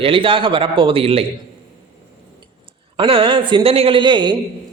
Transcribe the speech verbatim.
எளிதாக வரப்போவது இல்லை. ஆனால் சிந்தனைகளிலே